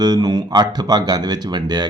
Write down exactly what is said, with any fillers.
ਨੂੰ ਅੱਠ ਭਾਗਾਂ ਦੇ ਵਿੱਚ ਵੰਡਿਆ